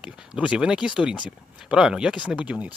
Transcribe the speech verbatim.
Друзі, ви на якій сторінці? Правильно, якісне будівництво.